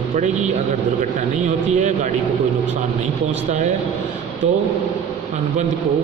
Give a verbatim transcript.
पड़ेगी। अगर दुर्घटना नहीं होती है, गाड़ी को कोई नुकसान नहीं पहुंचता है, तो अनुबंध को